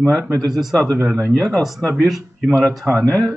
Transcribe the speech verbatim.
İmaret Medresesi adı verilen yer aslında bir imarathane.